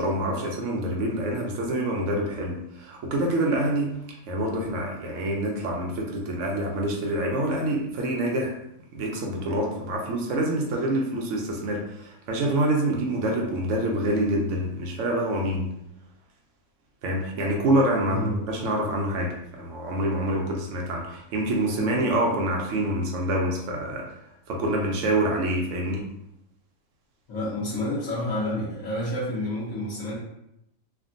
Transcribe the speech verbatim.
او ما اعرفش اسامي المدربين بعينها، بس لازم يبقى مدرب حلو. وكده كده الاهلي يعني برضه احنا يعني ايه نطلع من فكره الاهلي عمال يشتري لعيبه، هو الاهلي فريق ناجح بيكسب بطولات ومعاه فلوس، فلازم يستغل الفلوس ويستثمرها. فانا شايف ان هو لازم يجيب مدرب، ومدرب غالي جدا، مش فارق بقى هو مين، فاهم؟ يعني كولر انا ما بقاش نعرف عنه حاجه، عمري ما عمري ما كنت سمعت عنه. يمكن موسيماني اه كنا عارفينه من سان داونز ف... فكنا بنشاور عليه، فاهمني؟ لا موسيماني بصراحة عالمي، يعني أنا شايف إن ممكن موسيماني